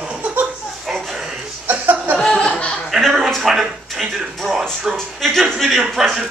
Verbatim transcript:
Okay. And everyone's kind of tainted and broad strokes. It gives me the impression